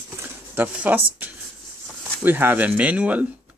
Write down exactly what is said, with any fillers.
The first we have a manual